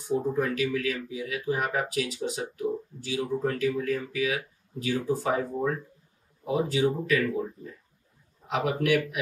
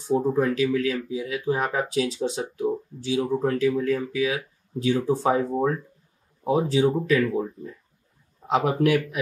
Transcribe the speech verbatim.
Four to twenty milli ampere है तो यहाँ पे आप चेंज कर सकते हो zero to twenty milli ampere, zero to five volt और जीरो टू टेन वोल्ट में। आप अपने